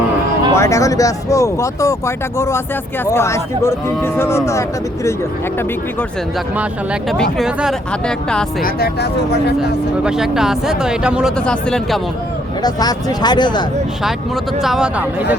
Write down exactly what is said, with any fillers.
কয়টা খালি বেচবো? কত কয়টা গরু আছে আজকে? আজকে আজকে গরু তিন পিস হলো তো একটা বিক্রি হয়ে গেছে। একটা বিক্রি করছেন, যাক মাশাআল্লাহ, একটা বিক্রি হয়েছে আর হাতে একটা আছে। হাতে একটা আছে, ওই পাশে একটা আছে। ওই পাশে একটা আছে। তো এটা মূলত চাচ্ছিলেন কেমন? এটা চাচ্ছি ষাট হাজার। ষাট মূলত চাওয়া দাম। এই যে